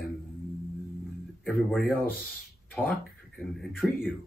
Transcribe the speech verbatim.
and everybody else talk and, and treat you.